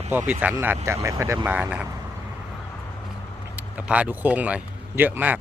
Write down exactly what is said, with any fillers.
พอพี่สันอาจจะไม่ค่อยได้มานะครับแต่พาดูโค้งหน่อยเยอะมาก